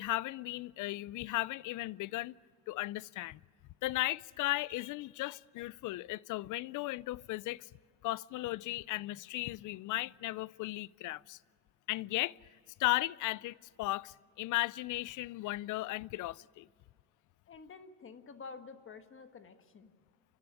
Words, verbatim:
haven't been uh, we haven't even begun to understand. The night sky isn't just beautiful, it's a window into physics, cosmology, and mysteries we might never fully grasp. And yet, staring at it sparks imagination, wonder, and curiosity. And then think about the personal connection.